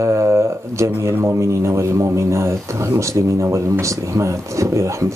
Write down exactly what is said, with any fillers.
جميع المؤمنين والمؤمنات والمسلمين والمسلمات برحمة